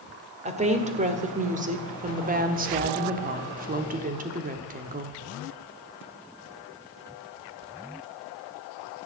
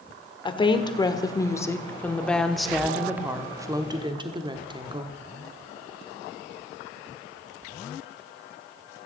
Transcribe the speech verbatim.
A faint breath of music from the bandstand in the park floated into the rectangle.